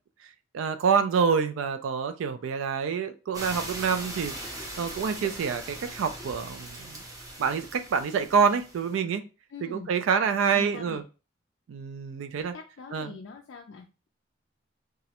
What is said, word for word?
Ờ, con rồi và có, kiểu, bé gái cũng đang học lớp năm thì nó cũng hay chia sẻ cái cách học của bạn ấy cách bạn ấy dạy con ấy, đối với mình ấy, mình cũng Ừm, thấy khá là hay, hay. ta? Ừ, ừm, mình thấy Cái là cách đó ờ. thì nó sao bạn?